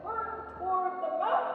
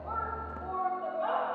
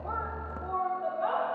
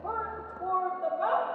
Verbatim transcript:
(no speech)